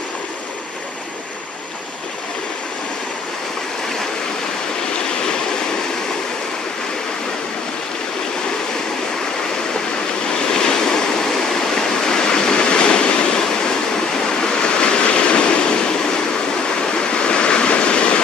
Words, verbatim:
(no speech)